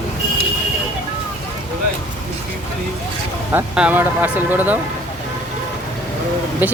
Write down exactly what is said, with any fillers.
হ্যাঁ আমার একটা পার্সেল করে দাও। বেশি